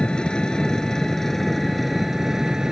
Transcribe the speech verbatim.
(no speech)